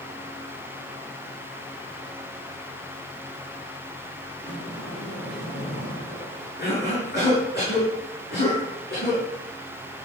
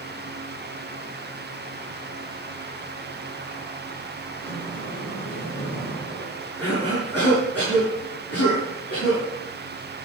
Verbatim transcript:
(no speech)